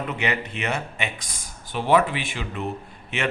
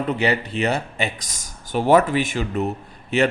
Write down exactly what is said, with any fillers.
to get here x. So what we should do?